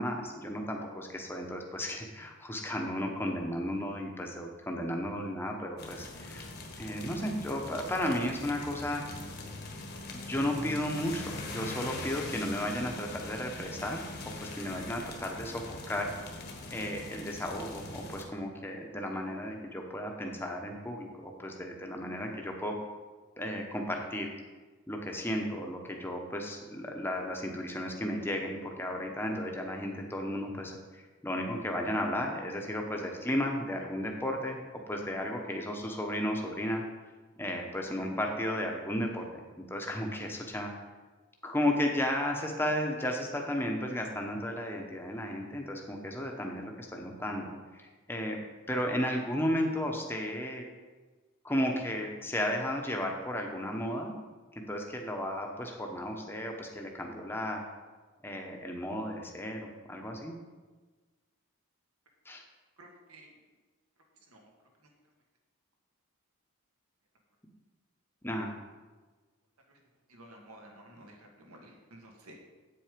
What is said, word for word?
más. Yo no tampoco es que estoy entonces, pues, que juzgando uno, condenando uno y, pues, o condenándolo ni nada, pero, pues, eh, no sé, yo pa para mí es una cosa yo no pido mucho, yo solo pido que no me vayan a tratar de represar o, pues, que me vayan a tratar de sofocar, eh, el desahogo o, pues, como que de la manera de que yo pueda pensar en público o, pues, de de la manera que yo puedo, eh, compartir lo que siento, lo que yo, pues, la la las intuiciones que me lleguen, porque ahorita entonces ya la gente, todo el mundo, pues, lo único que vayan a hablar es decir, o pues del clima, de algún deporte, o pues de algo que hizo su sobrino o sobrina, eh, pues en un partido de algún deporte. Entonces como que eso ya, como que ya se está, ya se está también pues gastando en toda la identidad de la gente, entonces como que eso de- también es lo que estoy notando. Eh, pero en algún momento a usted como que se ha dejado llevar por alguna moda, que entonces que lo ha pues formado a usted o pues que le cambió la, eh, el modo de ser o algo así. Creo que creo que no, creo que nunca me sentí en una forma Ajá. o tal vez estilo la moda, ¿no? No dejar que molesten, no sé.